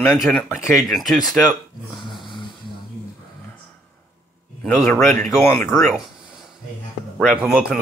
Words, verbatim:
Mention it, my Cajun two-step. And those are ready to go on the grill. Wrap them up in